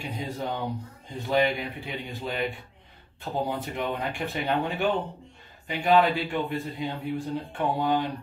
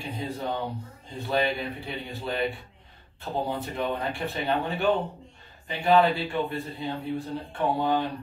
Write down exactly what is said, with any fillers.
his um his leg, amputating his leg a couple months ago, and I kept saying, I'm going to go. Thank God I did go visit him. He was in a coma, and